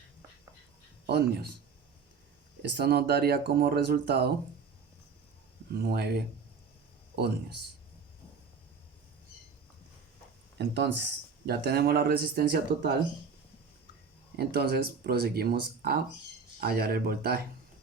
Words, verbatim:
ohmios. Esto nos daría como resultado nueve ohmios. Entonces, ya tenemos la resistencia total. Entonces, proseguimos a hallar el voltaje.